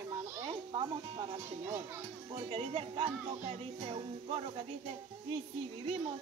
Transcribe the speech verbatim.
Hermano, ¿eh? Vamos para el Señor, porque dice el canto que dice un coro que dice, y si vivimos